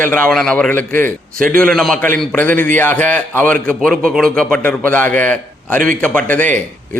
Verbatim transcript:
ராவணன் அவர்களுக்கு ஷெட்யூல் இன மக்களின் பிரதிநிதியாக அவருக்கு பொறுப்பு கொடுக்கப்பட்டிருப்பதாக அறிவிக்கப்பட்டதே